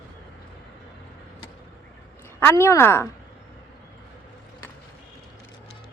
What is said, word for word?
আর নিও না।